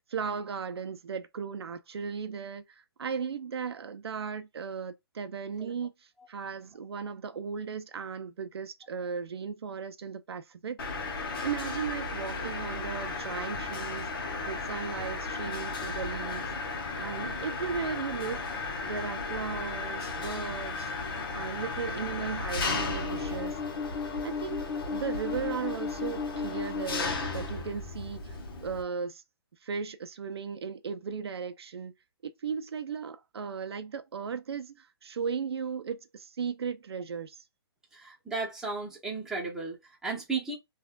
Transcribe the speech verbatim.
flower gardens that grow naturally there. I read that that uh, Tebeni has one of the oldest and biggest uh, rainforest in the Pacific. Imagine like walking under giant trees with sunlight streaming through the leaves, and everywhere you look, there are flowers, birds, and little animals hiding in the bushes. I think the river are also clear there, but you can see uh, s- fish swimming in every direction. It feels like la, uh, like the earth is showing you its secret treasures. That sounds incredible. And speaking